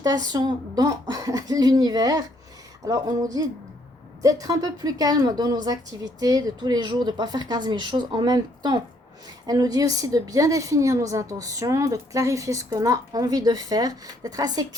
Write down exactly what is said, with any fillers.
dans l'univers. Alors on nous dit d'être un peu plus calme dans nos activités de tous les jours, de ne pas faire quinze mille choses en même temps. Elle nous dit aussi de bien définir nos intentions, de clarifier ce qu'on a envie de faire, d'être assez